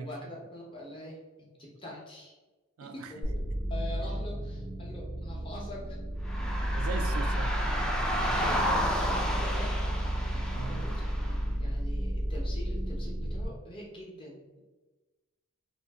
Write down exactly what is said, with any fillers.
واحد طلب قال لها إيه أنتِ بتاعتي آه. راح له قال له أنا هافعصك زي السوسة. يعني التمثيل التمثيل بتاعه رايق جدًا.